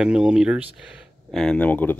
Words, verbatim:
ten millimeters, and then we'll go to